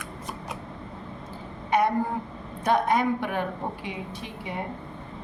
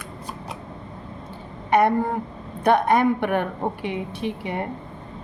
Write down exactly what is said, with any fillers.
Am the emperor, okay ठीक है।